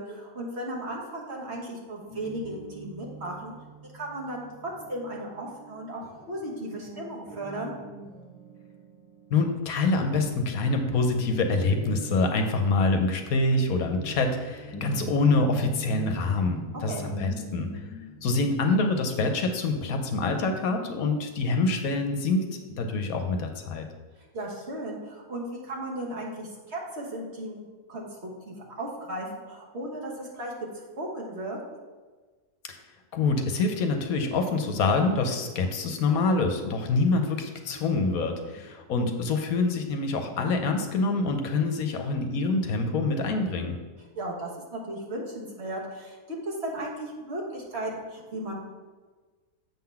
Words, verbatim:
Und wenn am Anfang dann eigentlich nur wenige im Team mitmachen, wie kann man dann trotzdem eine offene und auch positive Stimmung fördern? Nun, teile am besten kleine positive Erlebnisse einfach mal im Gespräch oder im Chat, ganz ohne offiziellen Rahmen. Das ist am Okay. besten. So sehen andere, dass Wertschätzung Platz im Alltag hat und die Hemmschwellen sinkt dadurch auch mit der Zeit. Ja, schön. Und wie kann man denn eigentlich Skepsis im Team konstruktiv aufgreifen, ohne dass es gleich gezwungen wirkt? Gut, es hilft dir natürlich offen zu sagen, dass Skepsis normal ist und auch niemand wirklich gezwungen wird. Und so fühlen sich nämlich auch alle ernst genommen und können sich auch in ihrem Tempo mit einbringen. Ja, und das ist natürlich wünschenswert. Gibt es denn eigentlich Möglichkeiten, wie man